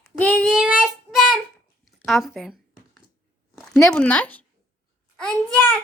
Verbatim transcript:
Dediğim açtım. Aferin. Ne bunlar? Oyuncak.